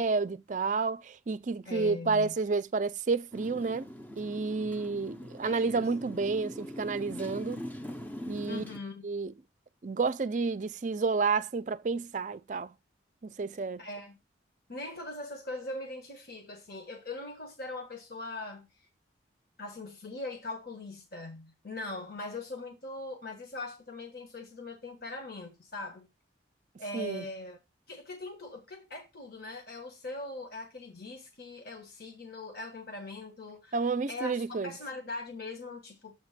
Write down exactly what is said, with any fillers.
e tal, e que, que É, parece, às vezes, parece ser frio, né? E analisa muito isso. bem, assim, fica analisando e, Uhum. e gosta de, de se isolar, assim, para pensar e tal. Não sei se é. É. Nem todas essas coisas eu me identifico, assim. Eu, eu não me considero uma pessoa assim, fria e calculista. Não, mas eu sou muito. Mas isso eu acho que também tem influência do meu temperamento, sabe? Sim, É, porque, porque tem tudo, porque é tudo, né? É o seu, é aquele disque, é o signo, é o temperamento, é uma é a mistura de sua coisas. personalidade mesmo, tipo.